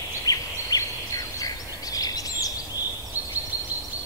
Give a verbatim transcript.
(no speech)